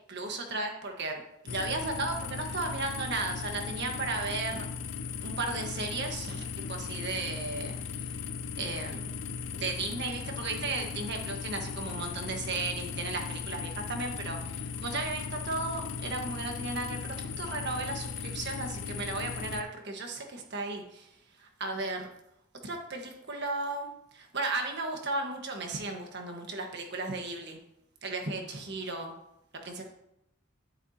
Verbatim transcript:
Plus otra vez porque lo había sacado porque no estaba mirando nada. O sea, la tenía para ver un par de series, tipo así de... Eh, de Disney, ¿viste? Porque viste que Disney Plus tiene así como un montón de series y tiene las películas viejas también, pero como ya había visto todo, era como que no tenía nada que ver, pero justo renové la suscripción, así que me la voy a poner a ver porque yo sé que está ahí. A ver, otra película... Bueno, a mí me gustaban mucho, me siguen gustando mucho las películas de Ghibli. El viaje de Chihiro, la princesa...